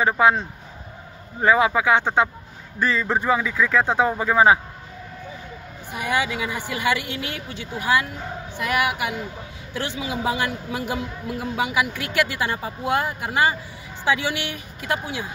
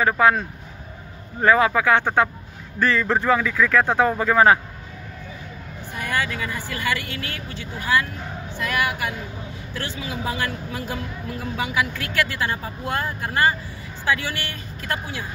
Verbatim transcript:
ke depan Leo, apakah tetap di berjuang di kriket atau bagaimana? Saya dengan hasil hari ini, puji Tuhan, saya akan terus mengembangkan mengembangkan kriket di tanah Papua karena stadion ini kita punya.